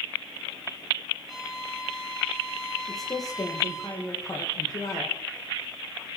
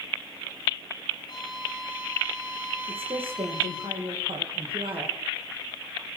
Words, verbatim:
It still stands in Pioneer Park in Puyallup.